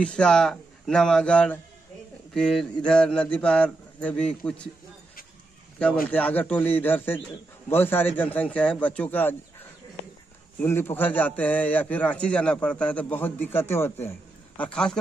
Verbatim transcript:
हिस्सा नवागढ़, फिर इधर नदी पार से भी कुछ क्या बोलते हैं आगर टोली, इधर से बहुत सारी जनसंख्या है। बच्चों का गुंदी पोखर जाते हैं या फिर रांची जाना पड़ता है तो बहुत दिक्कतें होते हैं और खास